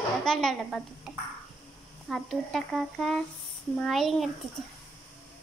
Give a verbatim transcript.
Kakak udah dapat tuta. Tuta kakak smiling ngerti tuh.